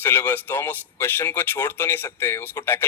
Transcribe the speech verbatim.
syllabus, तो हम उस क्वेश्चन को छोड़ तो नहीं सकते, उसको टैकल